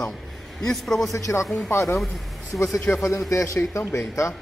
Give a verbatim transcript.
Isso para você tirar como um parâmetro se você estiver fazendo teste aí também, tá?